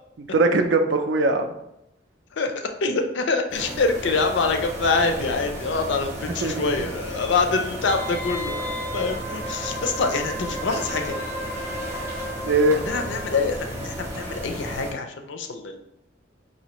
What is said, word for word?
انت راكن جنب اخويا يا عم. اركن يا عم على جنب عادي عادي، اقعد على البنش شويه بعد التعب ده كله. فاهم يا اسطى؟ يعني انت مش ملاحظ حاجه؟ ايه؟ اننا بنعمل اي احنا بنعمل اي حاجه عشان نوصل